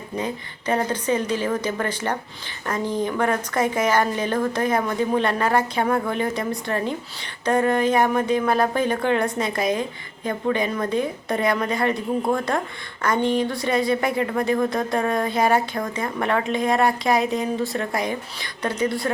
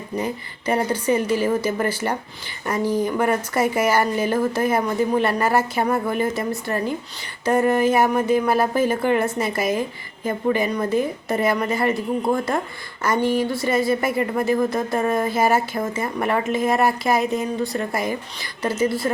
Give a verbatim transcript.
नाही, त्याला तर सेल दिले होते ब्रशला आणि बरंच काही काही आणलेलं होतं. ह्यामध्ये मुलांना राख्या मागवल्या होत्या मिस्टरांनी, तर ह्यामध्ये मला पहिलं कळलंच नाही काय आहे ह्या पुड्यांमध्ये. तर ह्यामध्ये हळदी कुंकू होतं आणि दुसऱ्या जे पॅकेटमध्ये होतं तर ह्या राख्या होत्या. मला वाटलं ह्या राख्या आहेत हे दुसरं काय आहे, तर ते दुसरं